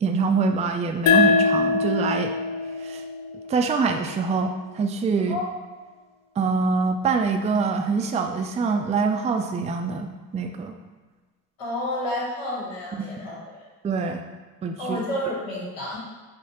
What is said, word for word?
演唱会吧，也没有很长，就是来在上海的时候，他去呃办了一个很小的像 live house 一样的那个。哦 ，live house 那样的演唱会。对，我去。哦，我就是明白。